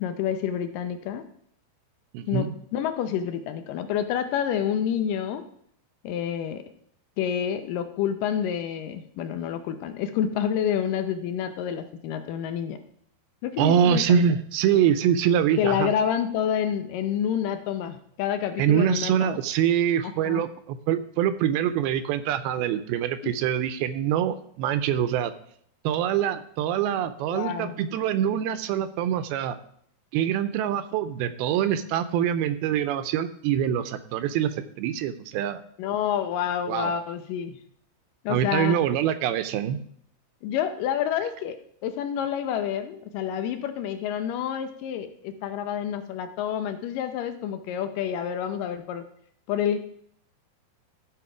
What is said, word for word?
no te iba a decir británica, uh-huh. no, no me acuerdo si es británica, ¿no? Pero trata de un niño eh, que lo culpan de, bueno, no lo culpan, es culpable de un asesinato, del asesinato de una niña. Creo que oh, sí, sí, sí, sí la vi. Que Ajá. la graban toda en, en una toma, cada capítulo. En una, una sola, toma. sí, fue lo, fue, fue lo primero que me di cuenta ajá, del primer episodio. Dije, no manches, o sea, toda la, toda la, todo ah. el capítulo en una sola toma, o sea, qué gran trabajo de todo el staff, obviamente, de grabación y de los actores y las actrices, o sea. No, wow, wow, wow sí. O a mí sea, también me voló la cabeza, ¿eh? Yo, la verdad es que esa no la iba a ver, o sea, la vi porque me dijeron, no, es que está grabada en una sola toma, entonces ya sabes como que, ok, a ver, vamos a ver por, por el